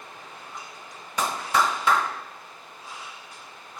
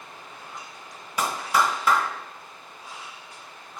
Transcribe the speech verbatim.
(no speech)